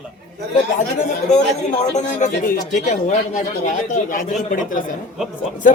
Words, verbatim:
ರಾಜೀನಾಮೆ ಕೊಡೋರಿಗೆ ಮಾಡೋಣ, ಈಗ ಸ್ಟಿಕ್ ಹೋರಾಟ ಮಾಡ್ತಾರ ರಾಜೀನಾಮೆ ಪಡಿತಾರೆ ಸರ್.